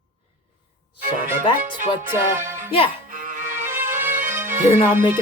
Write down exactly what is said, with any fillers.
Sorry about that, but, uh, yeah. You're not making